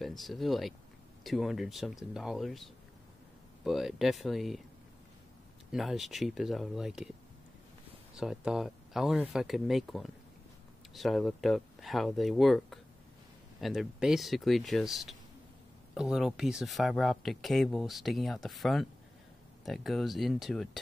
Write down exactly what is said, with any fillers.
expensive. They're like two hundred something dollars, but definitely not as cheap as I would like it. So I thought, I wonder if I could make one. So I looked up how they work, and they're basically just a little piece of fiber optic cable sticking out the front that goes into a